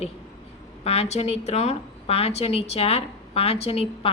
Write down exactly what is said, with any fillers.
પાંચ અને ત્રણ, પાંચ અને ચાર, પાંચ અને પાંચ.